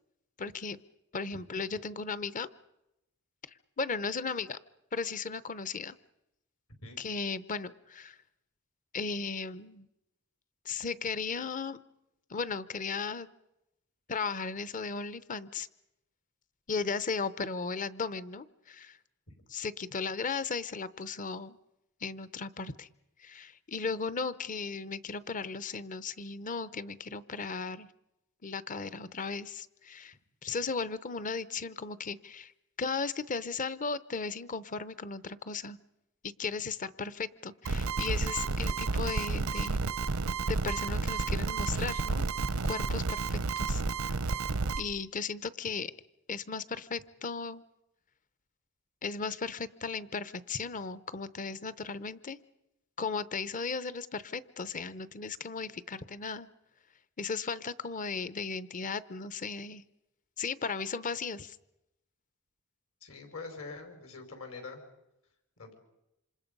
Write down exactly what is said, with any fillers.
Porque, por ejemplo, yo tengo una amiga, bueno, no es una amiga, pero sí es una conocida, Ujú. que, bueno, eh, se quería, bueno, quería trabajar en eso de OnlyFans y ella se operó el abdomen, ¿no? Se quitó la grasa y se la puso en otra parte. Y luego no, que me quiero operar los senos y no, que me quiero operar la cadera otra vez. Eso se vuelve como una adicción, como que cada vez que te haces algo te ves inconforme con otra cosa y quieres estar perfecto. Y ese es el tipo de, de, de persona que nos quieren mostrar, ¿no? Cuerpos perfectos. Y yo siento que es más perfecto, es más perfecta la imperfección o como te ves naturalmente. Como te hizo Dios, eres perfecto, o sea, no tienes que modificarte nada. Eso es falta como de, de identidad, no sé. de- Sí, para mí son vacíos. Sí, puede ser, de cierta manera. No.